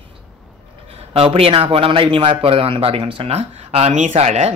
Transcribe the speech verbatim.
இப்படியே நான் போனோம்னா இனி வர போகிறது வந்து பார்த்தீங்கன்னு சொன்னால் மீசாவில்